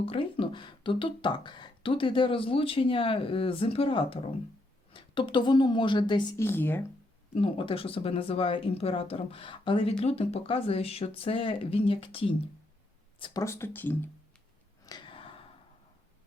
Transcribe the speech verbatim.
Україну, то тут так. Тут йде розлучення з імператором. Тобто воно може десь і є, ну, оте, що себе називає імператором, але відлюдник показує, що це він як тінь. Це просто тінь.